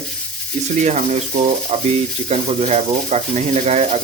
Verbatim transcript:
इसलिए हमने उसको अभी चिकन को जो है वो कट नहीं लगाया।